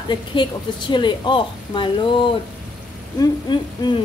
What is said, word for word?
The kick of the chili. Oh my lord. Mm mm mm.